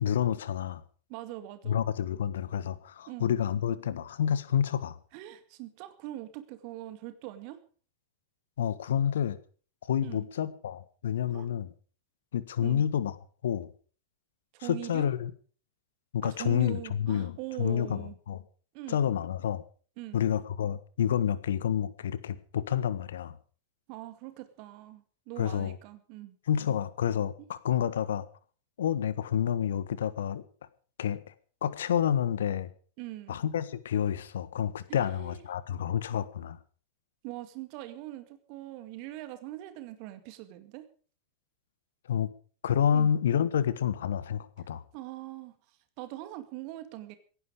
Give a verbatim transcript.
늘어놓잖아. 맞아, 맞아. 여러 가지 물건들을. 그래서 응. 우리가 안 볼 때 막 한 가지 훔쳐가. 진짜? 그럼 어떻게 그건 절도 아니야? 어, 그런데 거의 못 응. 잡아. 왜냐면은 이게 응. 종류도 많고, 종이류? 숫자를, 아, 그러니까 종류, 종류. 종류, 종류가 오. 많고, 숫자도 응. 많아서 응. 우리가 그거 이건 몇 개, 이건 몇 개 이렇게 못 한단 말이야. 아, 그렇겠다. 너무 그래서 많으니까. 응. 훔쳐가. 그래서 가끔 가다가, 어, 내가 분명히 여기다가 이렇게 꽉 채워놨는데 응. 막 한 개씩 비어 있어. 그럼 그때 아는 거지. 아, 누가 훔쳐갔구나. 와, 진짜 이거는 조금 인류애가 상실되는 그런 에피소드인데? 좀 응. 그런, 이런 적이 좀 많아, 생각보다. 아, 나도 항상 궁금했던 게,